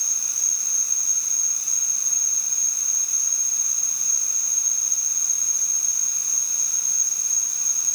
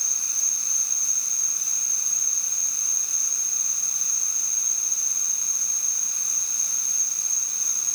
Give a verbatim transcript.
(no speech)